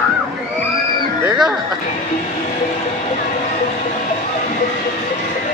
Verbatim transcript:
देखा